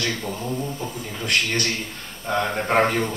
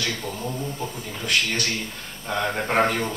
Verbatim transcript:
pomluvu, pokud někdo šíří nepravdivou